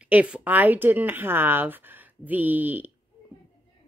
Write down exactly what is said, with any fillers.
if I didn't have the